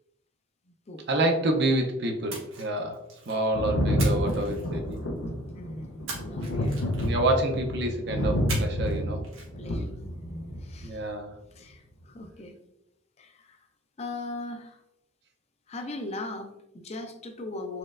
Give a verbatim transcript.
I Both. like to be with people. Yeah, small or big or whatever it may be. Mm-hmm. Okay. Yeah, watching people is a kind of pleasure, you know. Pleasure. Yeah. Okay. Uh, have you laughed just to avoid